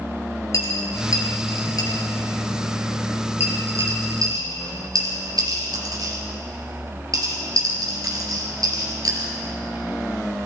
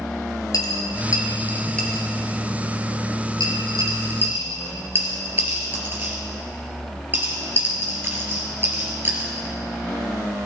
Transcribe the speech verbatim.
(no speech)